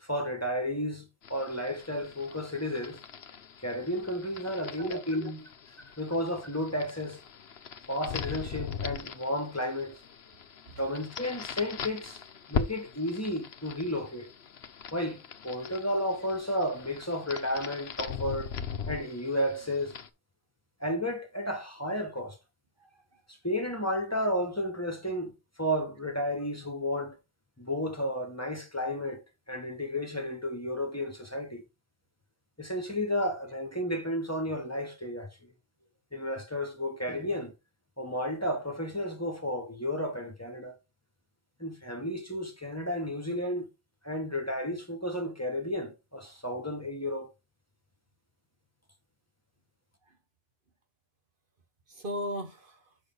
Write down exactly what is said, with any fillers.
For retirees or lifestyle focused citizens, Caribbean countries are again appealing because of low taxes, fast citizenship, and warm climates. Coventry and Saint Kitts make it easy to relocate, while Portugal offers a mix of retirement, comfort, and E U access, albeit at a higher cost. Spain and Malta are also interesting for retirees who want both a nice climate and integration into European society. Essentially, the ranking depends on your life stage actually. Investors go Caribbean or Malta, professionals go for Europe and Canada. And families choose Canada and New Zealand, and retirees focus on Caribbean or Southern Europe. So